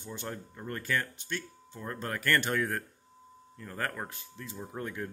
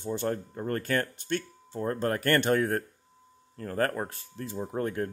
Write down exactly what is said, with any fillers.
for, so I, I really can't speak for it, but I can tell you that, you know, that works. These work really good.